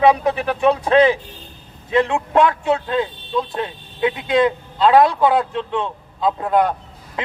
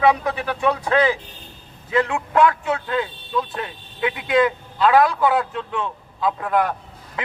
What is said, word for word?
চক্রান্ত যেটা চলছে, যে লুটপাট চলছে চলছে এটিকে আড়াল করার জন্য আপনারা